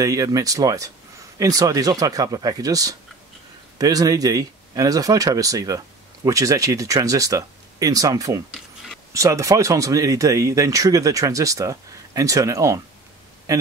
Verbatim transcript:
emits light. Inside these optocoupler packages there's an L E D and there's a photo receiver, which is actually the transistor in some form. So the photons from the L E D then trigger the transistor and turn it on.